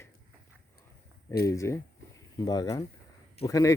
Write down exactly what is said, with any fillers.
এই যে বাগান, ওখানে